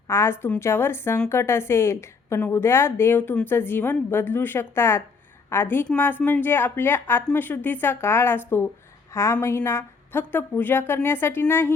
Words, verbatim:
आज तुमच्यावर संकट असेल, पण उद्या देव तुमचं जीवन बदलू शकतात. अधिक मास म्हणजे आपल्या आत्मशुद्धीचा काळ असतो. हा महिना फक्त पूजा करण्यासाठी नाही,